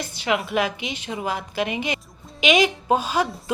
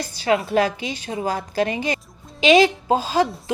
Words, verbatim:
इस श्रृंखला की शुरुआत करेंगे। एक बहुत